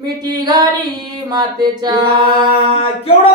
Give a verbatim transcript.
मिठी गाडी मातेच्या केवढं